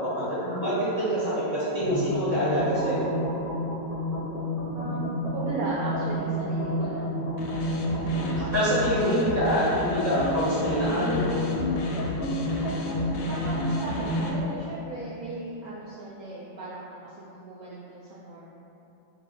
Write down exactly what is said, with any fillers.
Bakit nagkasakit ka? Hindi kasi ikaw nag-aalaga sa'yo. Wala actually, sarili ko lang. Pero sa tingin mo hindi ka hindi ka tapos na inaalaga mo? Kasi siyempre may ano sila, eh, balak mo kasing bumalik dun sa norm.